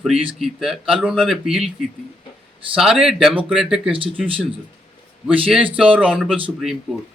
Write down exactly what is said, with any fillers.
Freeze ਕੀਤਾ। ਕੱਲ ਉਹਨਾਂ ਨੇ ਅਪੀਲ ਕੀਤੀ ਸਾਰੇ ਡੈਮੋਕ੍ਰੈਟਿਕ ਇੰਸਟੀਟਿਊਸ਼ਨਸ, ਵਿਸ਼ੇਸ਼ ਤੌਰ ਔਨਰੇਬਲ ਸੁਪਰੀਮ ਕੋਰਟ